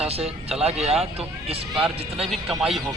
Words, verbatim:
से चला गया तो इस बार जितने भी कमाई होगा